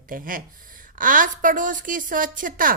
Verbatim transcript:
हैं। आस पड़ोस की स्वच्छता